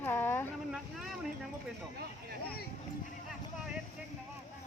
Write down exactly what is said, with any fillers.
ค่ะมันหนักง่ายมันเห็นยังไม่เป็นหรอก